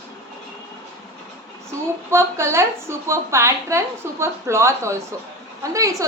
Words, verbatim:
Super colour, super pattern, super cloth also. ಅಂದರೆ ಈ